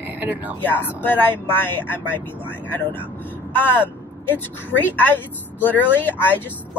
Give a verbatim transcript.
I don't know. Yeah, but I might, I might be lying. I don't know. Um, it's great. I, it's literally, I just